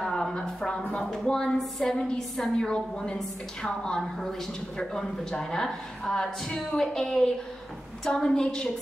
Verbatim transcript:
um, from one seventy-some-year-old woman's account on her relationship with her own vagina uh, to a dominatrix